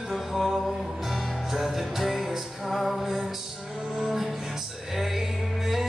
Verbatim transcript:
The hope that the day is coming soon. Say